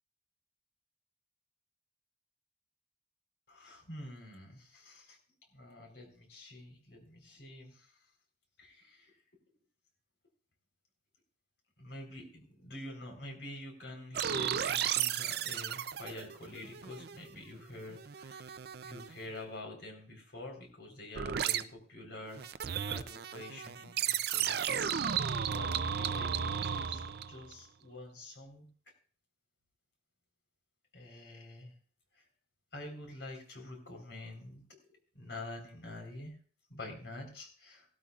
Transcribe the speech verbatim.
Hmm. Uh, let me see. Let me see. Maybe do you know? Maybe you can hear something uh, by Alcohólicos. Maybe you heard you heard about them before because they are a very popular occupation in Colombia. Just, just one song. Uh, I would like to recommend Nada ni Nadie by Nach.